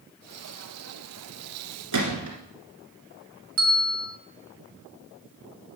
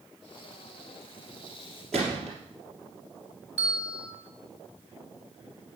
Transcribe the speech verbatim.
(no speech)